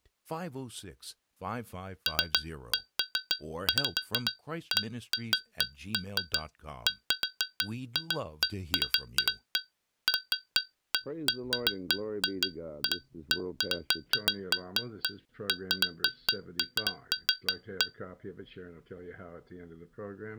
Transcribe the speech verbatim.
five oh six, five five five zero or help from Christ Ministries at gmail dot com. We'd love to hear from you. Praise the Lord and glory be to God. This is World Pastor Tony Alamo. This is program number seventy-five. If you'd like to have a copy of it, Sharon will tell you how at the end of the program.